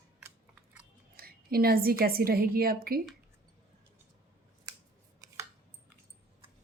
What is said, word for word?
Energy कैसी रहेगी आपकी।